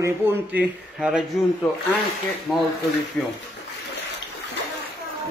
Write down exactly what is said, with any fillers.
I punti ha raggiunto anche molto di più.